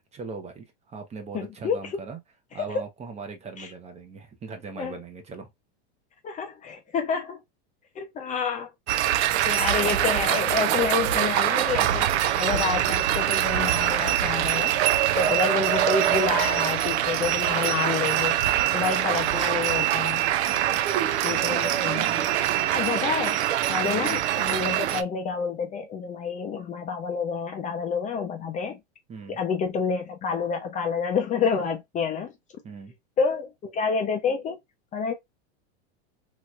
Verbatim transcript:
चलो भाई, आपने बहुत अच्छा काम ठीक। करा। अब हम आपको हमारे घर में जगा देंगे, घर जमाई बनेंगे, चलो। हाँ यार, ये तो है। ऐसे मैंने सुना है ना कि अगर अगर आप आपको कोई मेहमान आना चाह रहे हैं, तो अगर उनको कोई बुलाया है पीछे तो मेहमान लेंगे, तो भाई पलटना नहीं होता है। ये तो मैंने सुना है। और पता है, पहले ना हम लोग के साइड में क्या बोलते थे, जो भाई हमारे पापा लोग हैं, दादा लोग हैं, वो बताते हैं कि हम्म। अभी जो तुमने ऐसा कालू जा, काला जादू वाला बात किया ना, हम्म। तो क्या कहते थे कि